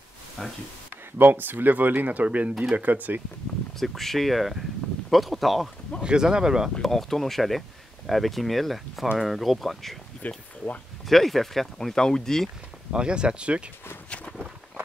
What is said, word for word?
Ok. Bon, si vous voulez voler notre Airbnb, le code c'est... On s'est couché euh, pas trop tard, oh. raisonnablement. On retourne au chalet avec Émile, faire un gros brunch. Il fait froid. C'est vrai qu'il fait fret. On est en hoodie, en reste à tuque.